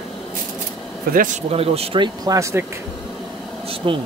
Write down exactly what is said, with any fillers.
For this, we're going to go straight plastic spoon.